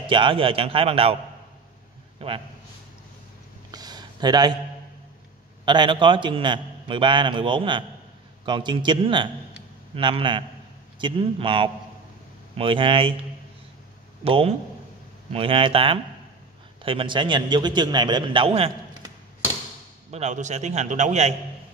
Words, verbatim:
trở về trạng thái ban đầu các bạn. Thì đây ở đây nó có chân nè mười ba nè, mười bốn nè, còn chân chín nè, năm nè, chín, một, mười hai, bốn, mười hai, tám. Thì mình sẽ nhìn vô cái chân này để mình đấu ha. Bắt đầu tôi sẽ tiến hành tôi đấu dây.